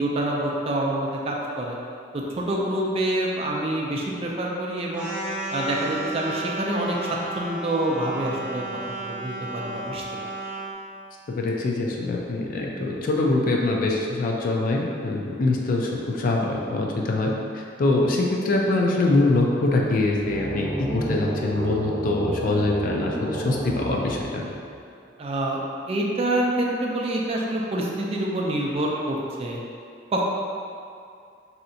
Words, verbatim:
দোটানাবোধটাও আমার মধ্যে কাজ করে। তো ছোট গ্রুপে আমি বেশি প্রেফার করি এবং আ দেখা যাচ্ছে যে আমি সেখানে অনেক স্বাচ্ছন্দ্যভাবে আসলে কথাগুলো বলতে পারি বা মিশতে পারি। বুঝতে পেরেছি যে আসলে আপনি একটু ছোট গ্রুপে আপনার বেশ সাহায্য হয়। উম মিশতেও স খুব সা সহযোগিতা হয়। তো সেক্ষেত্রে আপনার আসলে মূল লক্ষ্যটা কি? যে আপনি কি করতে যাচ্ছেন? বন্ধুত্ব, সহযোগিতা না শুধু স্বস্তি পাওয়া বিষয়টা? আ এইটার ক্ষেত্রে বলি এটা আসলে পরিস্থিতির উপর নির্ভর করছে। কখ